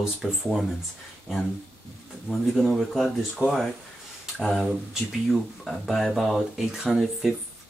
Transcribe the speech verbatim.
performance. And when we're gonna overclock this card, uh, G P U uh, by about eight hundred